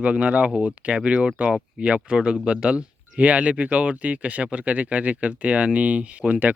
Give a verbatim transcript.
बघणार आहोत कॅब्रिओ टॉप या प्रोडक्ट बद्दल। हे आले पिकावरती कशा प्रकारे कार्य करते आणि कोणत्या